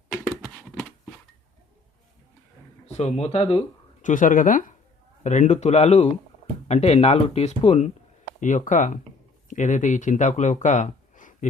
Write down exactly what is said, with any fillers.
so మోతాదు చూసారు కదా, రెండు తులాలు అంటే నాలుగు టీ స్పూన్ ఈ యొక్క ఏదైతే ఈ చింతాకుల యొక్క ఈ